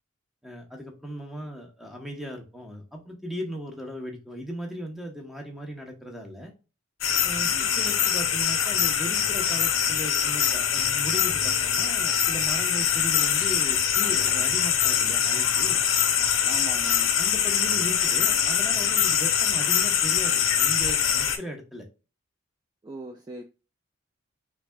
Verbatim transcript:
அ அதுக்கப்புறமா அமைதியா இருக்கும். அப்புறம் திடீர்னு ஒரு தடவ வெடிக்கும். இது மாதிரி வந்து அது மாறி, மாறி நடக்கிறதால, அ வீட்ல வந்து பார்த்தீங்கன்னாக்கா, அந்த வெடிக்கிற காலத்துல இருக்கும்போது முடிஞ்சதுக்கு அப்புறமா சில மரங்கள், செடிகள் வந்து கீழ் அந்த அடிமட்டம் வரும் இல்லையா மழைக்கு, ஆமாங்க. அந்த பகுதியில இருக்குது. அதனால வந்து உங்களுக்கு வெப்பம் அதிகமா தெரியாது. நீங்க நிக்கிற இடத்துல. ஓ! சரி.